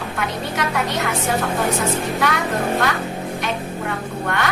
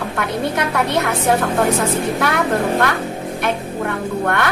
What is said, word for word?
empat ini kan tadi hasil faktorisasi kita berupa X kurang dua